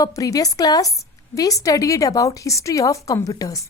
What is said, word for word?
A previous class, we studied about history of computers.